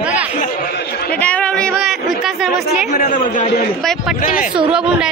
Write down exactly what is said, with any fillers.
बघा ड्रायव्हर बघा विकास बसले बाई पटकन सुरू आपण